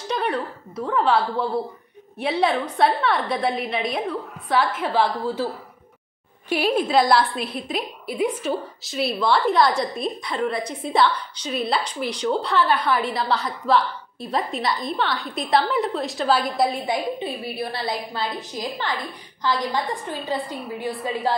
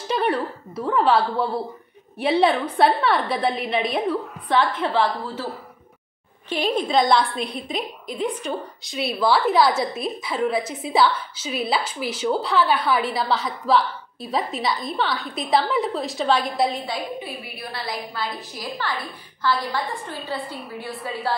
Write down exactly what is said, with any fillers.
ಕಷ್ಟಗಳು ದೂರವಾಗುವವು. ಎಲ್ಲರೂ ಸನ್ಮಾರ್ಗದಲ್ಲಿ ನಡೆಯಲು ಸಾಧ್ಯವಾಗುವುದು. ಕೇಳಿದ್ರಲ್ಲ ಸ್ನೇಹಿತರೆ, ಇದಿಷ್ಟು ಶ್ರೀ ವಾದಿರಾಜ ತೀರ್ಥರು ರಚಿಸಿದ ಶ್ರೀ ಲಕ್ಷ್ಮೀ ಶೋಭಾನ ಹಾಡಿನ ಮಹತ್ವ. ಇವತ್ತಿನ ಈ ಮಾಹಿತಿ ತಮ್ಮೆಲ್ಲರಿಗೂ ಇಷ್ಟವಾಗಿದ್ದಲ್ಲಿ ದಯವಿಟ್ಟು ಈ ವಿಡಿಯೋನ ಲೈಕ್ ಮಾಡಿ, ಶೇರ್ ಮಾಡಿ. ಹಾಗೆ ಮತ್ತಷ್ಟು ಇಂಟ್ರೆಸ್ಟಿಂಗ್ ವಿಡಿಯೋಸ್ಗಳಿಗಾಗಿ